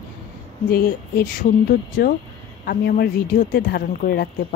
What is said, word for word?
যে এর সৌন্দর্য আমি আমার ভিডিওতে ধারণ করে রাখতে পারি।